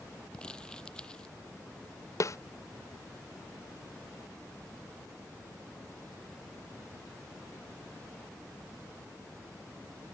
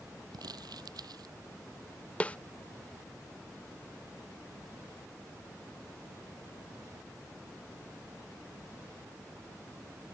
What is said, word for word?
(no speech)